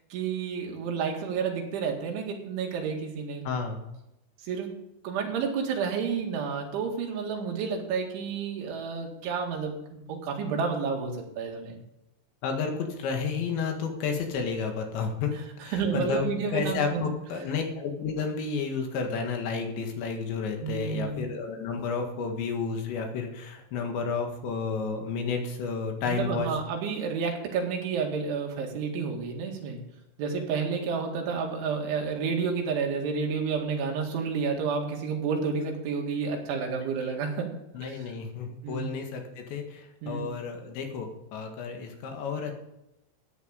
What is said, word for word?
कि वो लाइक्स वगैरह दिखते रहते हैं ना कितने करे किसी ने। हाँ, सिर्फ़ कमेंट मतलब कुछ रहे ही ना, तो फिर मतलब मुझे लगता है कि अ, क्या मतलब वो काफ़ी बड़ा बदलाव हो सकता है इसमें। अगर कुछ रहे ही ना तो कैसे चलेगा बताओ? मतलब मतलब वीडियो कैसे बनाना आपको बंद। क नहीं एल्गोरिदम भी ये यूज़ करता है ना लाइक डिसलाइक जो रहते हैं या फिर हुँ, अ, नंबर ऑफ व्यूज़ या फिर number of a, minutes time मतलब वॉच। हाँ, अभी रिएक्ट करने की एबिल अ, फैसिलिटी हो गई है ना इसमें। जैसे पहले क्या होता था अब अ अ, रेडियो की तरह है, जैसे रेडियो में आपने गाना सुन लिया तो आप किसी को बोल थोड़ी सकते हो कि ये अच्छा लगा, बुरा लगा। नहीं, नहीं बोल हुँ, नहीं सकते थे हुँ, और देखो अगर इसका और